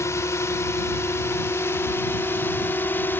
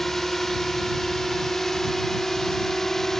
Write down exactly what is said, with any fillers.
(no speech)